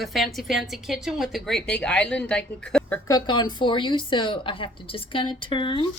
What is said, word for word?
A fancy fancy kitchen with a great big island I can cook or cook on for you, so I have to just kind of turn.